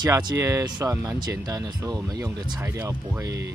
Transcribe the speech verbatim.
嫁接算蛮简单的，所以我们用的材料不会